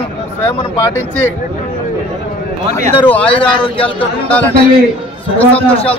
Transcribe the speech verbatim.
స్వయమును పాటించి అందరూ ఆయుర ఆరోగ్యాలతో ఉండాలని, సుఖ సంతోషాలతో